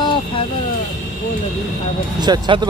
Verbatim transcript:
fibre वो लगी fibre छत